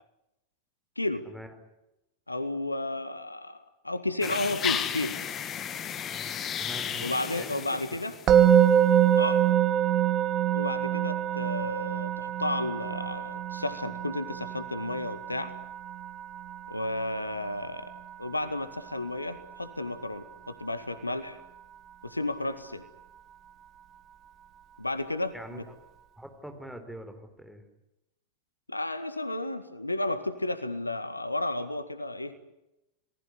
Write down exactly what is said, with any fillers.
كيلو، تمام. او او كيسين قهوه كيلو. تمام ماشي. وبعد وبعد كده اه وبعد كده ت- تحطها على ال- تسخن، تكون انت سخنت الميه وبتاع و... وبعد ما تسخن الميه حط المكرونه، حط بقى شويه ملح وسيب المكرونه تستوي. بعد كده يعني بت... احط طب ميه قد ايه ولا بحط ايه؟ لا مثلا بيبقى مكتوب كده في ال... ورا العبوه كده ايه،